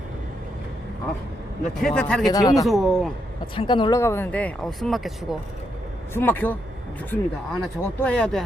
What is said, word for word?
아, 나 테슬라 타는 게 제일 무서워. 나 잠깐 올라가 보는데, 어우, 숨 막혀 죽어. 숨 막혀? 죽습니다. 아, 나 저거 또 해야 돼.